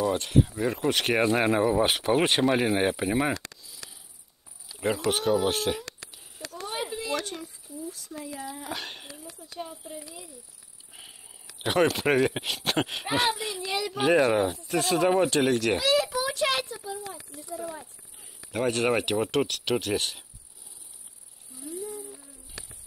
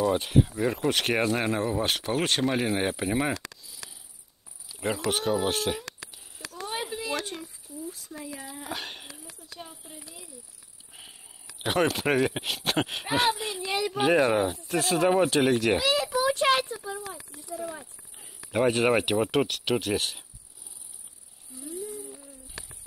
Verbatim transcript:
Вот. В Иркутске, я, наверное, у вас получше малина, я понимаю. В Иркутской области. Очень вкусная. Нужно сначала проверить. Ой, проверить. Лера, ты садовод или где? Не получается порвать или сорвать. Давайте, давайте, вот тут, тут есть.